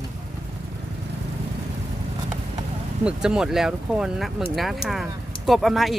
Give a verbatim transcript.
หมึกจะหมดแล้วทุกคนนะหมึกหน้าทางกบเอามาอีก